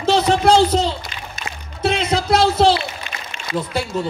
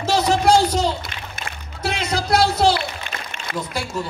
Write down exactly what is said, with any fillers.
Dos aplausos. Tres aplausos. Los tengo.